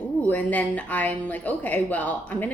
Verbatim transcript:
ooh, and then I'm like, okay, well, I'm going to